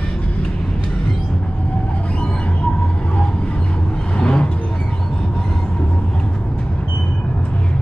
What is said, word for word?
(no speech)